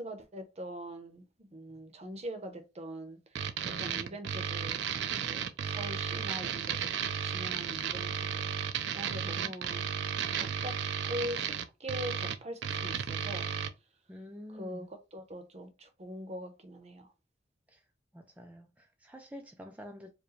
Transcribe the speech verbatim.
가 됐던 음 전시회가 됐던 어떤 이벤트들 서울시나 이런 데서 진행하는 이벤트들 이런 게 너무 가깝고 쉽게 접할 수 있어서 음. 그것도 더 좀 좋은 것 같기는 해요. 맞아요. 사실 지방 사람들